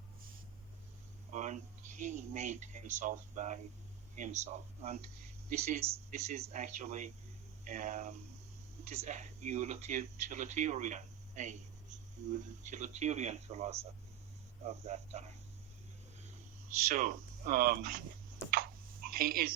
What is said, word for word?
and he made himself by himself. And this is this is actually um, it is a utilitarian a utilitarian philosophy of that time. So um, he is